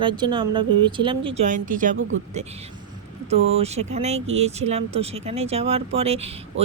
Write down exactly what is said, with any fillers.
তার জন্য আমরা ভেবেছিলাম যে জয়ন্তী যাব ঘুরতে। তো সেখানে গিয়েছিলাম। তো সেখানে যাওয়ার পরে